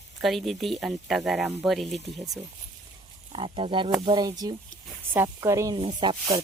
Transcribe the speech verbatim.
કરી દીધી અને તગાર આમ ભરી લીધી છે. જો આ તગાર ભરાઈ ગયું. સાફ કરીને સાફ કરી